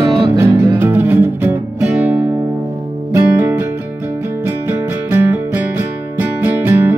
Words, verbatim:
(no speech)